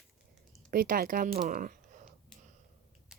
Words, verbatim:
俾大家望下。